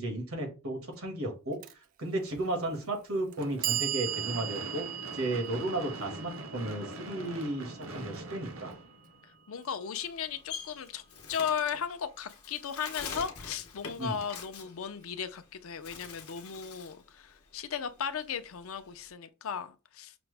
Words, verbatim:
이제 인터넷도 초창기였고, 근데 지금 와서는 스마트폰이 전 세계에 대중화되었고 이제 너도나도 다 스마트폰을 쓰기 시작한 시대니까 뭔가 오십 년이 조금 적절한 것 같기도 하면서 뭔가 음. 너무 먼 미래 같기도 해요. 왜냐면 너무 시대가 빠르게 변하고 있으니까